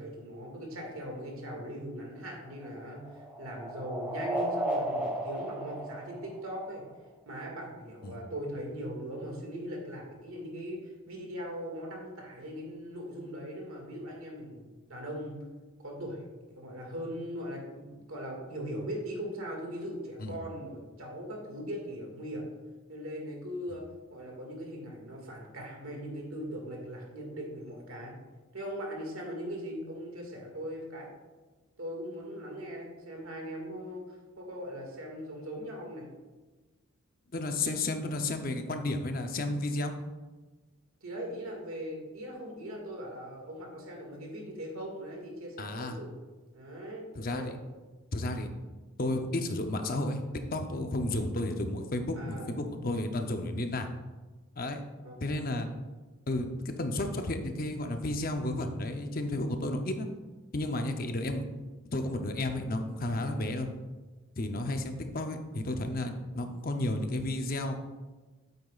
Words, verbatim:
thì nó cứ chạy theo một cái trào lưu ngắn hạn như là làm giàu nhanh xong rồi nổi tiếng bằng mọi giá trên TikTok ấy. Mà bạn hiểu là tôi thấy nhiều đứa mà suy nghĩ lệch lạc cái những cái video nó đăng tải trên cái nội dung đấy, nhưng mà ví dụ anh em đàn ông có tuổi gọi là hơn, gọi là gọi là hiểu hiểu biết tí không sao, chứ ví dụ trẻ con cháu các thứ biết thì nguy hiểm, nên lên đấy cứ gọi là có những cái hình ảnh nó phản cảm hay những cái tư tưởng lệch lạc nhận định về mọi cái. Thế ông bạn thì xem là những cái gì, ông chia sẻ tôi cái tôi cũng muốn lắng nghe xem hai anh em có, có, có gọi là xem giống giống nhau không này. Tức là xem xem tức là xem về cái quan điểm hay là xem video? Thì đấy, ý là về ý là không ý là tôi bảo là ông bạn có xem được mấy cái video như thế không, đấy thì chia sẻ. À, đấy. Thực ra thì thực ra thì tôi ít sử dụng mạng xã hội, TikTok tôi cũng không dùng, tôi chỉ dùng một Facebook, à. Facebook của tôi toàn dùng để liên lạc. Đấy, thế nên là ừ, cái tần suất xuất hiện những cái gọi là video vớ vẩn đấy trên Facebook của tôi nó ít lắm. Nhưng mà như cái đứa em, tôi có một đứa em ấy, nó khá khá là bé thôi, thì nó hay xem TikTok ấy, thì tôi thấy là nó có nhiều những cái video